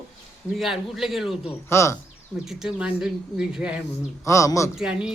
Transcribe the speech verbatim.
मी गारगुटला गेलो होतो. हां, मग तिथं मानधन मिळशी आहे म्हणून. हां, मग त्यांनी